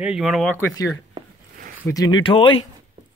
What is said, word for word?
Here, you want to walk with your with your new toy?